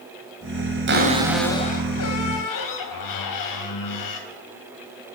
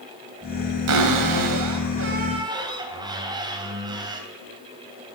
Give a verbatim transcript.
(no speech)